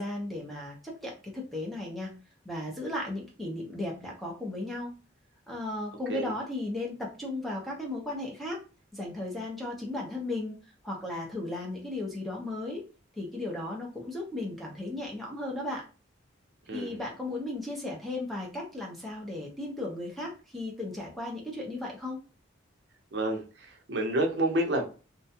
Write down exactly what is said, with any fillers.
gian để mà chấp nhận cái thực tế này nha, và giữ lại những cái kỷ niệm đẹp đã có cùng với nhau. Ờ, cùng với OK. đó thì nên tập trung vào các cái mối quan hệ khác, dành thời gian cho chính bản thân mình hoặc là thử làm những cái điều gì đó mới, thì cái điều đó nó cũng giúp mình cảm thấy nhẹ nhõm hơn đó bạn. Thì Ừm. bạn có muốn mình chia sẻ thêm vài cách làm sao để tin tưởng người khác khi từng trải qua những cái chuyện như vậy không? Vâng, mình rất muốn biết là